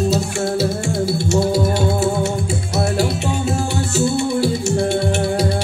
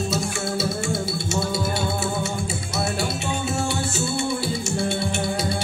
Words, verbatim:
(no speech)